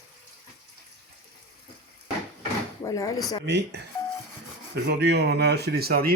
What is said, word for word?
Voilà les sardines. Aujourd'hui, on a acheté des sardines.